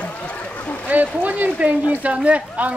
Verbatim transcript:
えー、ここにいるペンギンさんね、あの